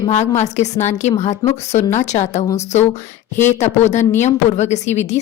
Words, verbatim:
माघ मास के स्नान के महात्मा को सुनना चाहता हूँ, सो हे तपोधन नियम पूर्वक इसी विधि